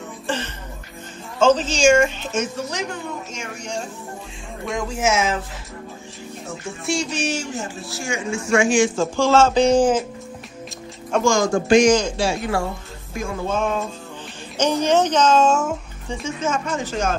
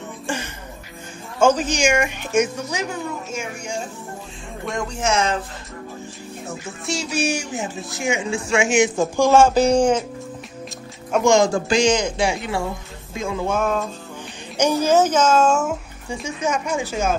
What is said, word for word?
Over here is the living room area where we have uh, the T V, we have the chair, and this right here is the pull-out bed. Uh, well, the bed that, you know, be on the wall. And yeah, y'all, this is, I'll probably show y'all